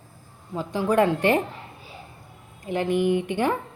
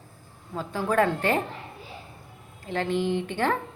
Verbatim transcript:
మొత్తం కూడా అంతే ఇలా నీట్గా